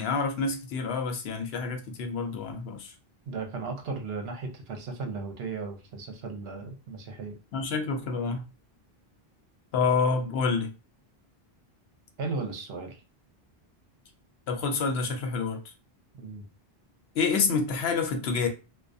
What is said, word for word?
يعني اعرف ناس كتير اه، بس يعني في حاجات كتير برضو معرفهاش. ده كان أكتر ناحية الفلسفة اللاهوتية والفلسفة المسيحية. انا شكله كده اه. طب قول لي. حلو ولا السؤال؟ طب خد السؤال ده شكله حلو برضه. مم. ايه اسم التحالف التجاري